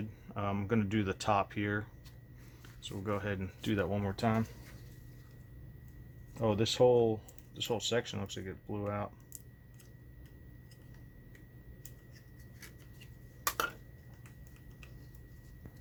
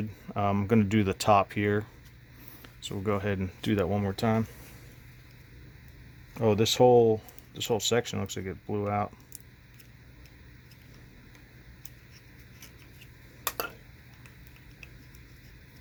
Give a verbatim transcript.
I'm going to do the top here, so we'll go ahead and do that one more time. Oh, this whole this whole section looks like it blew out.